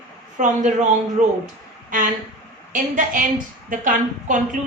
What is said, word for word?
from the wrong road, and in the end the con- conclusion